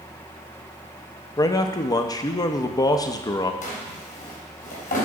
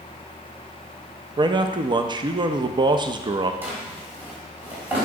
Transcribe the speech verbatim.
Right after lunch, you go to the boss's garage.